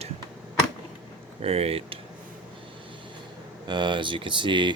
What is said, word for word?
Alright. Uh, as you can see,